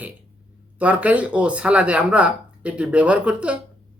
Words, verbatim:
তরকারি ও সালাদে আমরা এটি ব্যবহার করতে